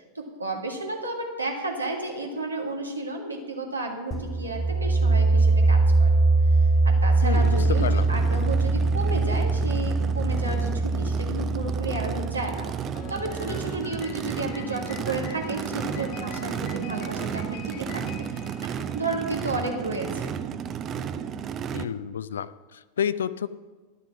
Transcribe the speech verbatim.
তো গবেষণা তো আবার দেখা যায় যে এই ধরনের অনুশীলন ব্যক্তিগত আগ্রহ টিকিয়ে রাখতে বেশ সহায়ক হিসেবে কাজ করে। আর হুম, তাছাড়া বুঝতে যদিও পারলাম। আগ্রহ যদি কমে যায়, সেই কমে যাওয়ার যে ঝুঁকি সেটা কিন্তু পুরোপুরি এড়ানো যায় না। তবে ছোট ছোট নিয়মিত যদি আপনি চর্চা করে থাকেন, সেক্ষেত্রে ভাষা কিন্তু ভালোভাবে আপনি শিখে ফেলেন। উদাহরণ কিন্তু অনেক রয়েছে। হুম, বুঝলাম। তো এই তথ্য